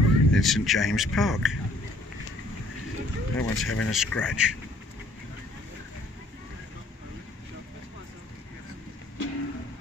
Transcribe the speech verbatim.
in St James Park. No one's having a scratch.